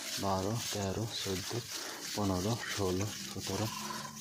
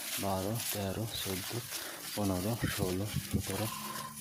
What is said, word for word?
বারো তেরো চোদ্দো পনেরো ষোলো সতেরো